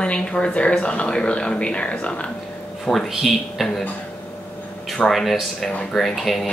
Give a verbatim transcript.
Leaning towards Arizona. We really want to be in Arizona. For the heat and the dryness and the Grand Canyon.